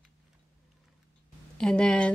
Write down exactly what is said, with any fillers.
And then